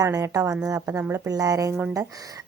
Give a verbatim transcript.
ആണ് കേട്ടോ വന്നത്. അപ്പോൾ നമ്മൾ പിള്ളേരെയും കൊണ്ട്